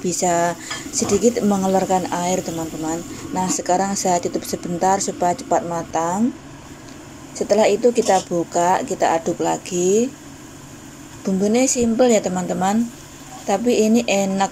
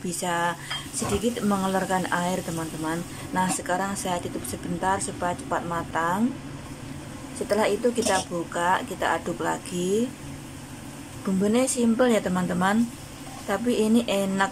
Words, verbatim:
bisa sedikit mengeluarkan air teman-teman. Nah sekarang saya tutup sebentar supaya cepat matang. Setelah itu kita buka, kita aduk lagi. Bumbunya simple ya teman-teman, tapi ini enak